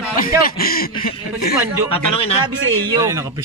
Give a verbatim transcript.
Pagpunjo, tatanungin ha. Sabi sa iyo.